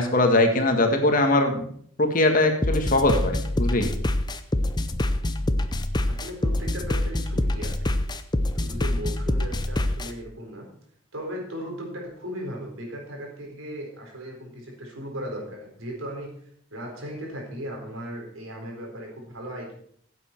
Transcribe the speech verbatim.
করা যায় কিনা, যাতে করে আমার প্রক্রিয়াটা অ্যাকচুয়ালি সহজ হয়, বুঝলি? তবে তোর উদ্যোগটা খুবই ভালো। বেকার থাকার থেকে আসলে এরকম কিছু একটা শুরু করা দরকার। যেহেতু আমি রাজশাহীতে থাকি, আমার এই আমের ব্যাপারে খুব ভালো আইডিয়া